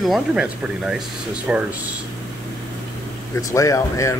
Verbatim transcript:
The laundromat's pretty nice as far as its layout, and